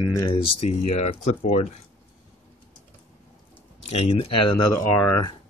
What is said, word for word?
is the uh, clipboard, and you add another R